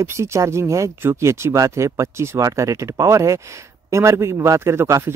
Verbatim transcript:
Type C charging है जो कि अच्छी बात है। पच्चीस वाट का रेटेड पावर है। एमआरपी की बात करें तो काफी